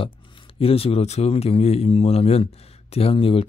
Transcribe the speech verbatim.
이런 식으로 처음 경위에 입문하면 대학력을